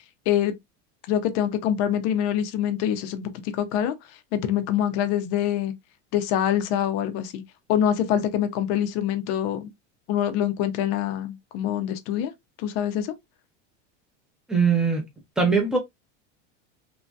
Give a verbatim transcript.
Eh, Creo que tengo que comprarme primero el instrumento y eso es un poquitico caro, meterme como a clases de, de salsa o algo así. O no hace falta que me compre el instrumento, uno lo encuentra en la, como donde estudia. ¿Tú sabes eso? Mm, también